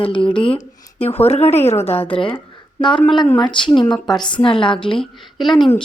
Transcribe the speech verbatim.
ಅಲ್ಲಿ ಇಡಿ. ನೀವು ಹೊರಗಡೆ ಇರೋದಾದರೆ ನಾರ್ಮಲಾಗಿ ಮಡಚಿ ನಿಮ್ಮ ಪರ್ಸ್ನಲ್ಲಾಗಲಿ ಇಲ್ಲ ನಿಮ್ಮ